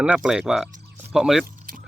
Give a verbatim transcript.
น่าแปลกว่าเพาะเมล็ด